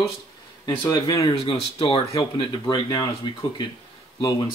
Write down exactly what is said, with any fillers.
And so that vinegar is going to start helping it to break down as we cook it low and